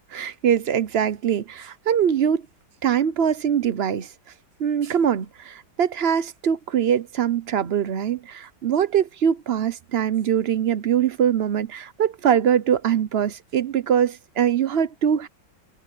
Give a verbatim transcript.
Yes, exactly. And you time pausing device. Hmm, come on, that has to create some trouble, right? What if you pass time during a beautiful moment but forgot to unpause it because uh, you are too